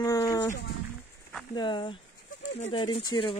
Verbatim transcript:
А, да, надо ориентироваться.